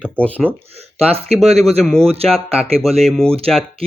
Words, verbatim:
একটা প্রশ্ন। তো আজকে বলে দেব যে মৌচাক কাকে বলে, মৌচাক কি